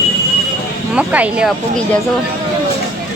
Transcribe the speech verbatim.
મકાઈ લેવા પૂગી જજો.